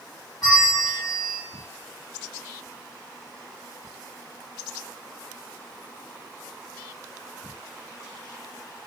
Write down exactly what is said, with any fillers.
(no speech)